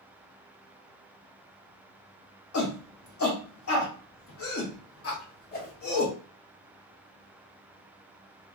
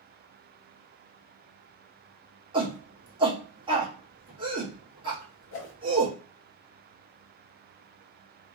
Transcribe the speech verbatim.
(no speech)